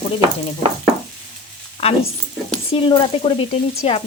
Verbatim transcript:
করে বেটে নেব। আমি শিলনোড়াতে করে বেটে নিচ্ছি।